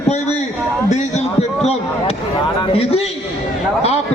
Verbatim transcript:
diesel petrol ఇది